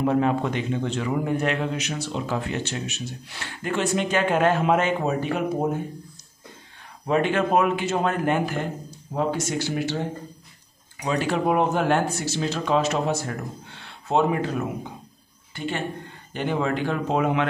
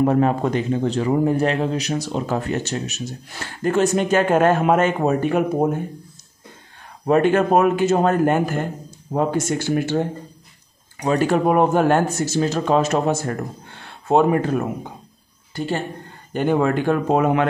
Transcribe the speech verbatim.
Number में आपको देखने को जरूर मिल जाएगा क्वेश्चंस, और काफ़ी अच्छे क्वेश्चंस है। देखो इसमें क्या कह रहा है, हमारा एक वर्टिकल पोल है, वर्टिकल पोल की जो हमारी लेंथ है वो आपकी सिक्स मीटर है। Vertical pole of the length six metre, cast of a shadow four metre long, ठीक है। यानी वर्टिकल पोल हमारे